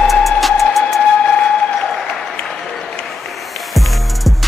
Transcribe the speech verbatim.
(no speech)